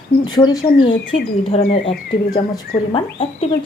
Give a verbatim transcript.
সরিষা নিয়েছি দুই ধরনের, এক টেবিল চামচ পরিমাণ, এক টেবিল